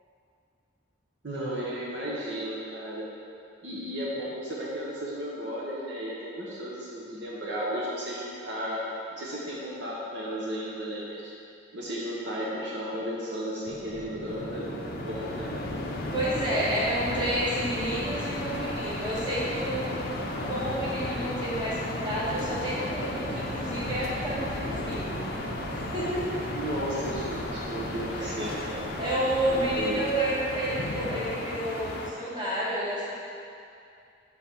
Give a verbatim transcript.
Não, eu imagino, cara. E, e é bom que você vai criando essas memórias, né? E é bem gostoso, assim, de lembrar. Hoje você juntar. Não sei se você tem contato com elas ainda, né? Mas você juntar e continuar conversando, assim, relembrando, é muito bom, né? Pois é, eram três meninas e um menino. Eu sei que o- como o menino não tem mais contato, eu só tenho um, que inclusive é o filho. Nossa, gente, meu Deus do céu. É o menino, ele, ele, ele virou funcionário, ele acho que